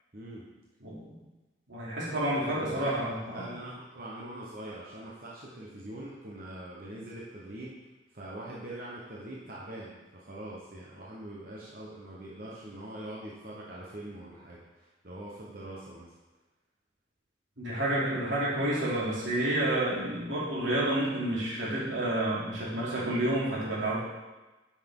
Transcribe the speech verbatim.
إمم. و وهيحس طبعًا بفرق صراحة. آه، ده اللي أنا كنت باعمله وأنا صغير، عشان ما افتحش التلفزيون كنا بننزل التدريب، فواحد بيرجع من التدريب تعبان، فخلاص يعني الواحد ما بيبقاش قا ما بيقدرش إن هو يقعد يتفرّج على فيلم والّا حاجة، لو هو في الدراسة مثلًا. دي حاجة دي حاجة كويسة، بس هي برضه الرياضة ممكن مش هتبقى مش هتمارسها كل يوم، فهتبقى تعب.